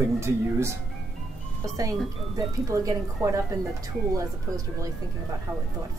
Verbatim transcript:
thing to use. I was saying that people are getting caught up in the tool as opposed to really thinking about how it thought